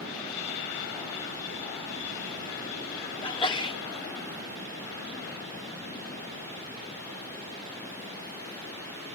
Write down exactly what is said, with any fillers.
(no speech)